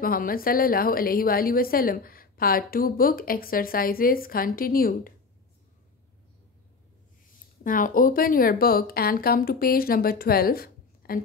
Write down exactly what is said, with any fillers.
Muhammad sallallahu alaihi wasallam. Part two, book exercises continued. Now open your book and come to page number twelve.